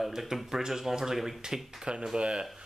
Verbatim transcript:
like the bridge I was going for is like a big thick kind of a